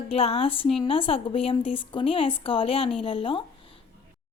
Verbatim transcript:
Glass నిండా సగ్గుబియ్యం తీసుకొని వేసుకోవాలి ఆ నీళ్ళల్లో.